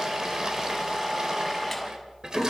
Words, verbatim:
(no speech)